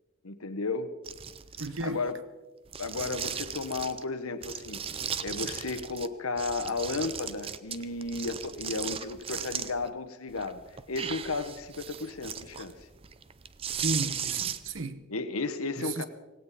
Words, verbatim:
Entendeu? Porque... Agora... Agora, você tomar, por exemplo, assim, é você colocar a lâmpada e, a, e a, o interruptor está ligado ou desligado. Esse é um caso de cinquenta por cento de chance. Sim, sim. E, esse esse é um caso.